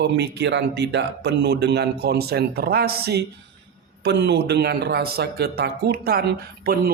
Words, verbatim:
pemikiran tidak penuh dengan konsentrasi, penuh dengan rasa ketakutan, penuh